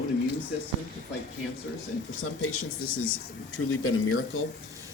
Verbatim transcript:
immune system to fight cancers, and for some patients this has truly been a miracle.